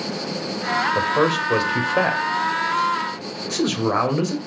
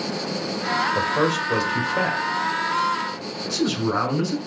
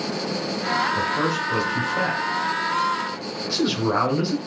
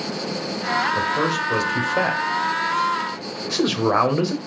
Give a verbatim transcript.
The first was too fat. This is round as a